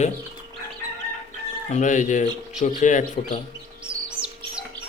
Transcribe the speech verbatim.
আমরা এই যে চোখে এক ফোঁটা